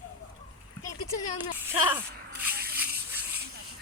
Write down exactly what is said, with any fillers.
Teka, sana na.